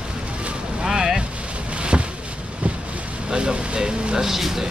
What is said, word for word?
Ah, eh? Taglio, eh, lascite.